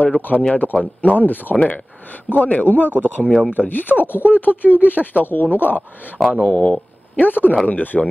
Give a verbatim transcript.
れる兼ね合いとかなんですかねがね、うまいこと噛み合うみたいで、実はここで途中下車した方のが、あの、安くなるんですよね。